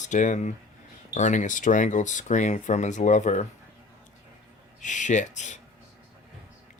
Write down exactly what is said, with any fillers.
in, earning a strangled scream from his lover. Shit.